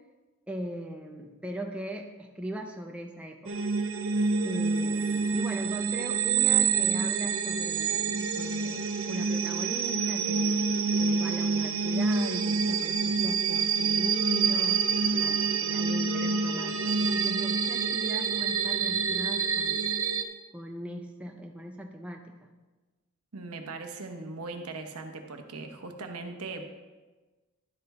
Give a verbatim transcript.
eh, pero que escriba sobre esa época. Eh, y bueno, encontré una que habla sobre, sobre una protagonista que, que va a la universidad y que lucha por el sufragio femenino, y bueno, eh, hay un interés romántico. Entonces me busqué actividades que puedan estar relacionadas con, con esa, eh, con esa temática. Me parecen muy interesante porque justamente